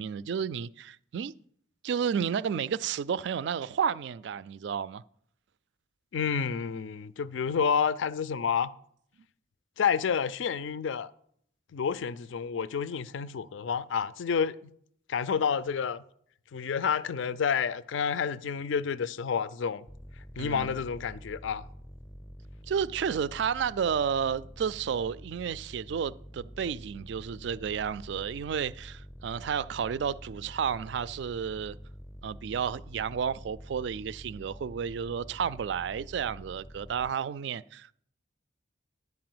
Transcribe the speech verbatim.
音的，就是你你就是你那个每个词都很有那个画面感，你知道吗？嗯，就比如说它是什么，在这眩晕的螺旋之中，我究竟身处何方啊？这就感受到了这个主角他可能在刚刚开始进入乐队的时候啊，这种迷茫的这种感觉啊。就是确实他那个这首音乐写作的背景就是这个样子，因为呃他要考虑到主唱他是呃比较阳光活泼的一个性格，会不会就是说唱不来这样子的歌，当然他后面